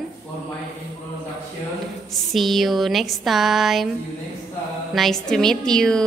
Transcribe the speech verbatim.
for my introduction. See you next time. See you next time. Nice to meet you.